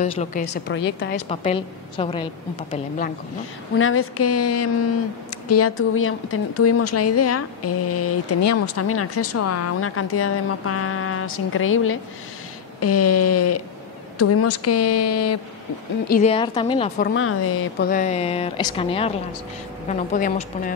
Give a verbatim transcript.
Entonces lo que se proyecta es papel sobre el, un papel en blanco, ¿no? Una vez que, que ya tuvimos la idea eh, y teníamos también acceso a una cantidad de mapas increíble, eh, tuvimos que idear también la forma de poder escanearlas, porque no podíamos poner